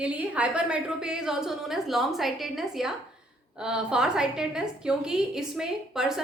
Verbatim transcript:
के लिए hypermetropia is also known as long sightedness या फार साइटेडनेस, क्योंकि इसमें पर्सन